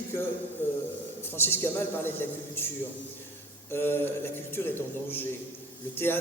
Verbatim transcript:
que euh, Francis Camal parlait de la culture. Euh, la culture est en danger. Le théâtre